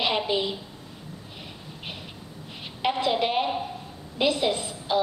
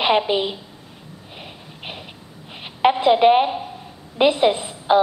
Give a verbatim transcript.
happy. After that, this is a